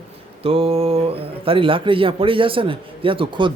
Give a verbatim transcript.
તો તારી લાકડી જ્યાં પડી જશે ને ત્યાં તું ખોદ